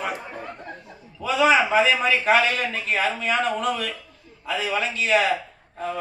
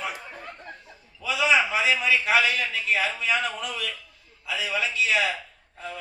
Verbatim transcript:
போதும். அதே மாதிரி காலையில் இன்னைக்கு அருமையான உணவு அதை வழங்கிய